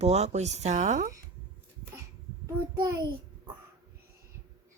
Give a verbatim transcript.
뭐 하고 있어? 모자이크.